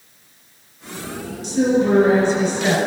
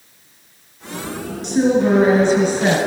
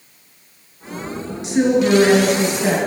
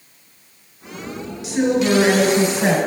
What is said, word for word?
Silver as we step.